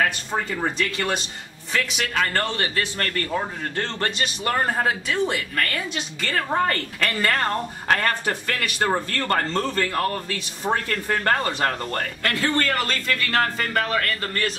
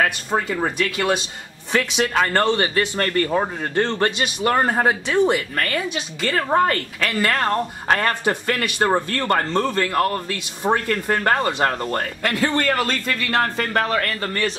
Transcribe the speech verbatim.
That's freaking ridiculous. Fix it. I know that this may be harder to do, but just learn how to do it, man. Just get it right. And now, I have to finish the review by moving all of these freaking Finn Balor's out of the way. And here we have Elite fifty-nine Finn Balor and The Miz